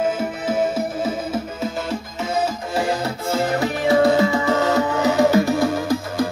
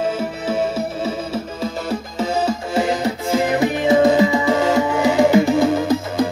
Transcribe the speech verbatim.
(no speech)